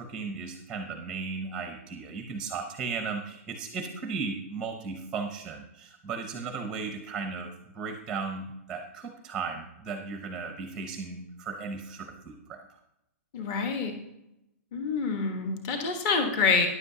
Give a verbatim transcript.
cooking is kind of the main idea. You can saute in them. It's it's pretty multi-function, but it's another way to kind of break down that cook time that you're going to be facing for any sort of food prep. Right. Mm, that does sound great.